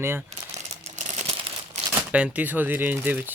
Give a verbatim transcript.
ਆ ਪੈਂਤੀ ਸੌ ਦੀ ਰੇਂਜ ਦੇ ਵਿੱਚ